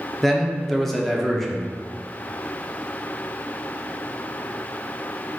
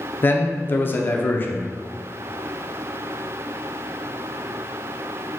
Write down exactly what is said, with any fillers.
Then there was a diversion.